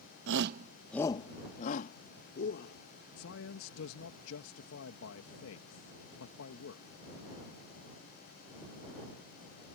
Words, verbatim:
Science does not justify by faith, but by work.